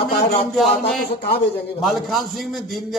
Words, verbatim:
आता है, रात को आता है तो कहाँ भेजेंगे? मलखान सिंह में दीन